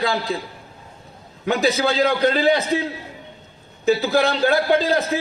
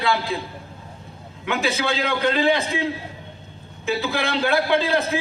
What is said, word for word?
काम केलं. मग ते शिवाजीराव कर्डिले असतील, ते तुकाराम गडाख पाटील असतील,